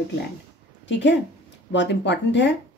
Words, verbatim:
Gland. ठीक है, बहुत इंपॉर्टेंट है।